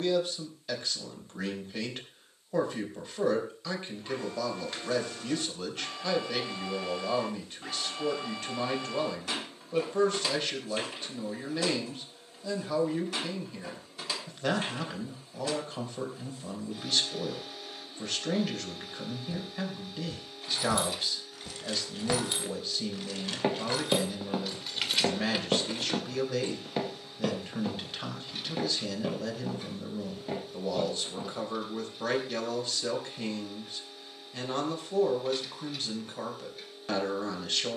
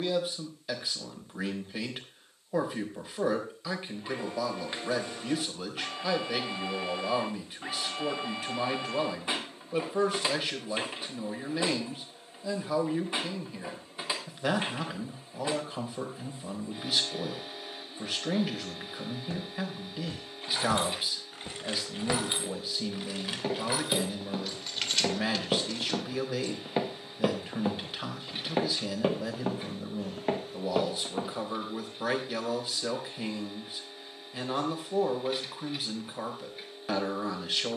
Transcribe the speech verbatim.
We have some excellent green paint, or if you prefer it, I can give a bottle of red mucilage. I beg you will allow me to escort you to my dwelling, but first I should like to know your names and how you came here. If that happened, all our comfort and fun would be spoiled, for strangers would be coming here every day. Scollops, as the native boy seemed named, bowed again and murmured, "Your Majesty shall be obeyed." Then, turning to Tot, he took his hand and led him from the room. The walls were covered with bright yellow silk hangings, and on the floor was a crimson carpet. Matter on his shoulder.